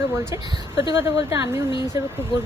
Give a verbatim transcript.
বলছে। সত্যি কথা বলতে আমিও মেয়ে হিসেবে খুব